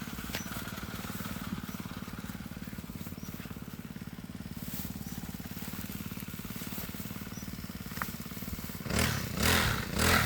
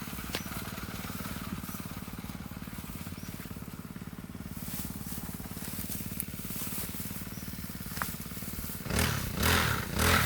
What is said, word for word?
(no speech)